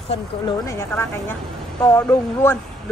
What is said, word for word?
Phân cỡ lớn này nha các bác anh nhá. To đùng luôn.